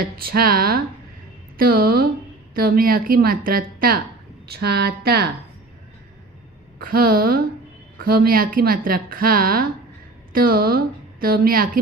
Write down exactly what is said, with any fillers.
छा त त में आखी मात्रा ता, छाता। ख ख में आखी मात्रा खा त त में आखी